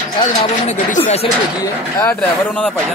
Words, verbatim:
ਇਹ ਜਨਾਬ ਉਹਨਾਂ ਨੇ ਗੱਡੀ ਸਪੈਸ਼ਲ ਭੇਜੀ ਹੈ। ਇਹ ਡਰਾਈਵਰ ਉਹਨਾਂ ਦਾ ਭਾਈ